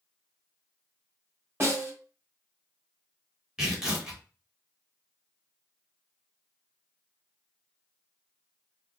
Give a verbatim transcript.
(no speech)